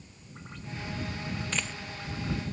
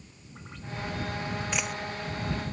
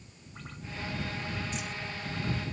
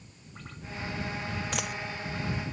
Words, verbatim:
(no speech)